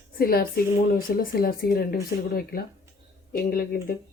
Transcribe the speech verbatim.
சில அரிசிக்கு மூணு விசில், சில அரிசிக்கு ரெண்டு விசில் கூட வைக்கலாம். எங்களுக்கு இந்த